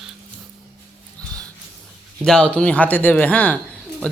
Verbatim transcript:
যাও তুমি হাতে দেবে, হ্যাঁ।